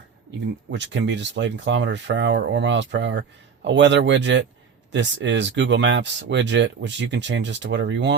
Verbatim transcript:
you can, which can be displayed in kilometers per hour or miles per hour. A weather widget. This is Google Maps widget, which you can change this to whatever you want.